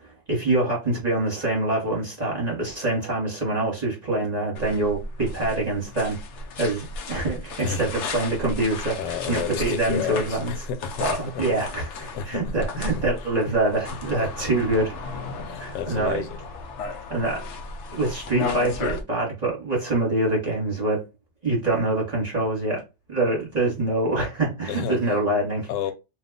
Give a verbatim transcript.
if you happen to be on the same level and starting at the same time as someone else who's playing there, then you'll be paired against them as, instead of playing the computer. Uh, you have to beat them to advance. Yeah, they live there. They're, they're too good. That's no, amazing. And that with Street no, Fighter it's bad, but with some of the other games where you don't know the controls yet, there, there's no there's no learning. Oh.